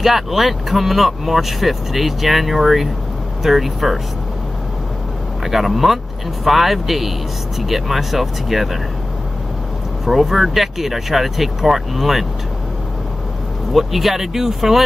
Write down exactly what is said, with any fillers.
Got Lent coming up March fifth. Today's January thirty-first. I got a month and five days to get myself together. For over a decade, I try to take part in Lent. What you gotta do for Lent?